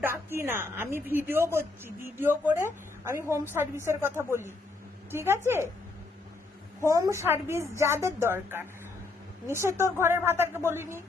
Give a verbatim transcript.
ডাকি না, আমি ভিডিও করছি, ভিডিও করে আমি হোম সার্ভিসের কথা বলি, ঠিক আছে? হোম সার্ভিস যাদের দরকার, নিশ্চয় তোর ঘরের ভাতারকে বলিনি।